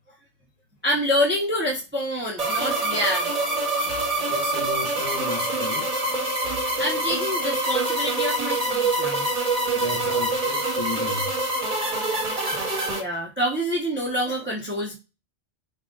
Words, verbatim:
I'm learning to respond, not react. That's about honesty. I'm taking responsibility of my future. That's also freedom. Yeah, toxicity no longer controls